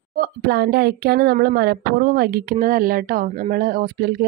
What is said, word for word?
അപ്പോൾ പ്ലാന്റ് അയക്കാൻ നമ്മൾ മനഃപൂർവ്വം വൈകിക്കുന്നതല്ല കേട്ടോ. നമ്മൾ ഹോസ്പിറ്റൽ